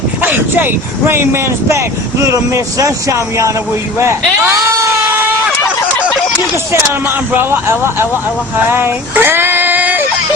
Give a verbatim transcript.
Hey, Jay, Rain Man's back. Little Miss Sunshine, Rihanna, where you at? You can stay under my umbrella, Ella, Ella, Ella, hey. Hey!